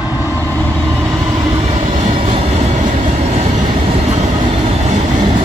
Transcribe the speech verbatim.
(no speech)